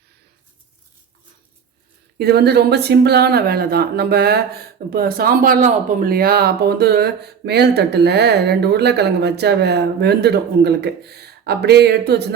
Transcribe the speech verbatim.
இது வந்து ரொம்ப சிம்பிளான வேலை தான். நம்ம இப்போ சாம்பார்லாம் வைப்போம் இல்லையா, அப்போ வந்து மேல் தட்டில் ரெண்டு உருளைக்கிழங்கு வச்சா வெ வெந்துடும் உங்களுக்கு. அப்படியே எடுத்து வச்சு